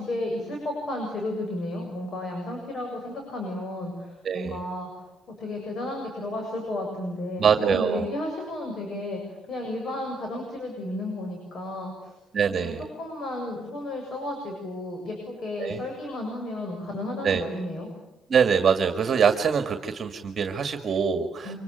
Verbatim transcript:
집에 있을 법한 재료들이네요. 뭔가 양상피라고 생각하면 네. 뭔가 어 되게 대단한 게 들어갔을 것 같은데 어 맞아요. 얘기하신 거는 되게 그냥 일반 가정집에도 있는 거니까 사실 네네. 쪼끔만 손을 써 가지고 예쁘게 네. 썰기만 하면 가능하다는 네. 말이네요. 네네. 맞아요. 그래서 야채는 그렇게 좀 준비를 하시고 음.